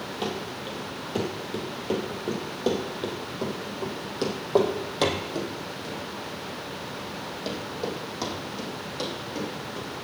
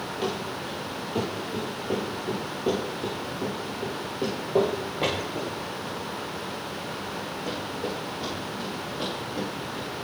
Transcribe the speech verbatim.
(no speech)